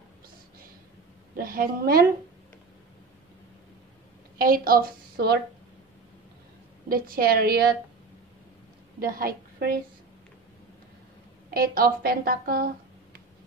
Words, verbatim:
The Hangman, Eight of Swords, the Chariot, the High Priest, Eight of Pentacles,